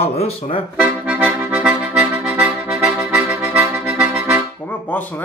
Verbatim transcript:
balanço, né? Como eu posso, né?